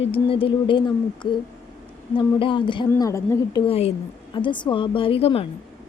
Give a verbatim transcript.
എഴുതുന്നതിലൂടെ നമുക്ക് നമ്മുടെ ആഗ്രഹം നടന്നു കിട്ടുക എന്ന് അത് സ്വാഭാവികമാണ്.